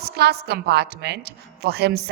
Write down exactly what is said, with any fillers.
first-class compartment for himself